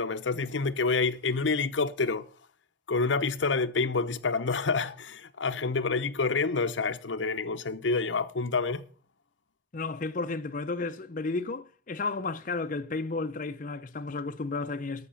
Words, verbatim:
Me estás diciendo que voy a ir en un helicóptero con una pistola de paintball disparando a, a gente por allí corriendo. O sea, esto no tiene ningún sentido. Yo, apúntame. No, cien por ciento. Te prometo que es verídico. Es algo más caro que el paintball tradicional que estamos acostumbrados aquí en España.